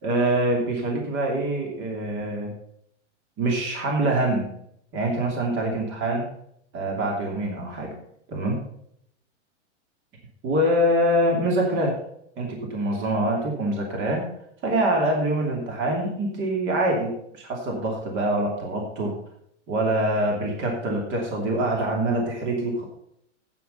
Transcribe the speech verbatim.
آآ بيخلّيكِ بقى إيه، آآ مش حاملة هَم. يعني أنتِ مثلًا أنتِ عليكِ امتحان آآ بعد يومين أو حاجة، تمام؟ ومذاكراه، أنتِ كنتِ منظّمة وقتِك ومذاكراه، فجاية على قبل يوم الامتحان أنتِ عادي، مش حاسة بضغط بقى ولا بتوتر ولا بالكبتة اللي بتحصل دي، وقاعدة عمّالة تحرتي وخ